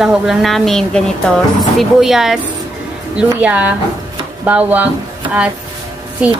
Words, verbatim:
Sahog lang namin ganito, sibuyas, luya, bawang, at